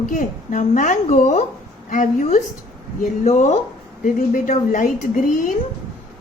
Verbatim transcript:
Okay, now mango, I have used yellow, little bit of light green,